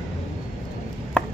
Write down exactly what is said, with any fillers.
(no speech)